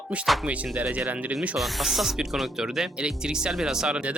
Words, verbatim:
altmış takma için derecelendirilmiş olan hassas bir konnektörde elektriksel bir hasarın neden